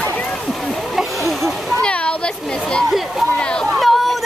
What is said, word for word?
No, let's miss it for now. No.